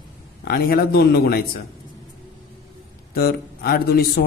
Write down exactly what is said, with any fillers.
आणि ह्याला दोन न गुणायचं, तर आठ दोन्ही सोळा